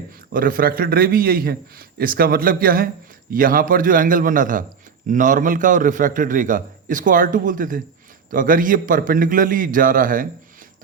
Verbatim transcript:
और रिफ्रैक्टेड रे भी यही है। इसका मतलब क्या है, यहाँ पर जो एंगल बना था नॉर्मल का और रिफ्रैक्टेड रे का, इसको आर टू बोलते थे। तो अगर ये परपेंडिकुलरली जा रहा है